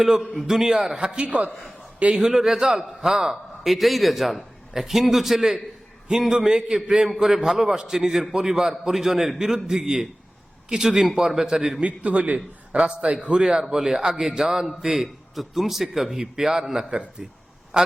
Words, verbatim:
হলো দুনিয়ার হাকিকত, এই হলো রেজাল্ট। হ্যাঁ, এটাই রেজাল্ট। এক হিন্দু ছেলে হিন্দু মেয়েকে প্রেম করে ভালোবাসছে নিজের পরিবার পরিজনের বিরুদ্ধে গিয়ে, কিছুদিন পর বেচারির মৃত্যু হলে রাস্তায় ঘুরে আর বলে, আগে জানতে তো তুমসে কভি প্যার না করতে।